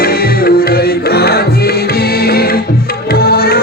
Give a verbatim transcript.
(no speech)